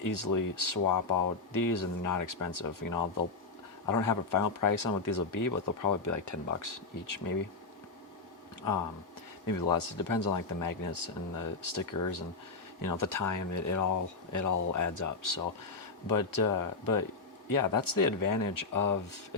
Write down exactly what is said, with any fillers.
easily swap out these, and they're not expensive. You know, they'll, I don't have a final price on what these will be, but they'll probably be like ten bucks each, maybe. Um, maybe less. It depends on like the magnets and the stickers, and you know, the time. It, it all it all adds up. So, but uh, but yeah, that's the advantage of